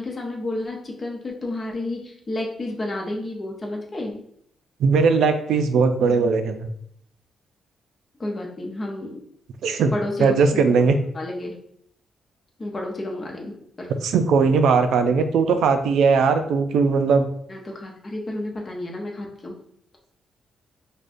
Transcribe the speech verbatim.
के सामने बोलना चिकन, फिर तुम्हारी लेग पीस बना देंगी वो, समझ गए? मेरे लेग पीस बहुत बड़े बड़े हैं ना। कोई बात नहीं, हम पड़ोसी एडजस्ट कर लेंगे। खा लेंगे, हम पड़ोसी का मंगा लेंगे। कोई नहीं, बाहर खा लेंगे। तू तो खाती है यार, तू क्यों मतलब। मैं तो खा, अरे पर उन्हें पता नहीं है ना मैं खाती हूँ।